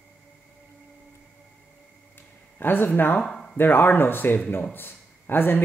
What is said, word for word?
As of now, there are no saved notes. As N V